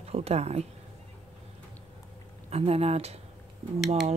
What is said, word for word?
purple dye, and then add more